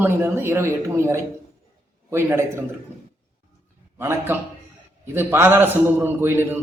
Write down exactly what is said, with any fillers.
மணிலிருந்து இரவு எட்டு மணி வரை கோயில் நடை திறந்திருக்கும். வணக்கம். இது பாதாள சிம்பமுருகன் கோயிலிலிருந்து